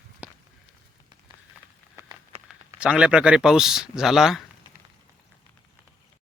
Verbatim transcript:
चांगल्या प्रकारे पाऊस झाला.